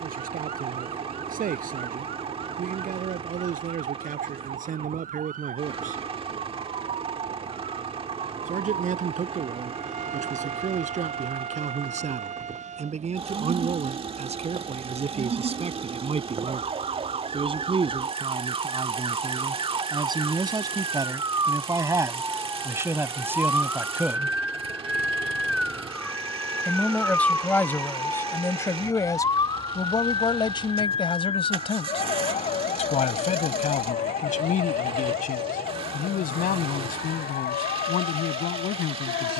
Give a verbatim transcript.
Stop to say, Sergeant, we can gather up all those letters we captured and send them up here with my horse. Sergeant Latham took the roll, which was securely strapped behind Calhoun's saddle, and began to unroll it as carefully as if he suspected it might be loaded. "It was a please," replied Mister Osborne coldly. "I have seen no such Confederate, and if I had, I should have concealed him if I could." A murmur of surprise arose, and then Trevue asked, "Will Beauregard let you make the hazardous attempt?" Squad of Federal cavalry, which immediately gave chase, and he was mounted on a splendid horse, one that he had brought with him from Kentucky.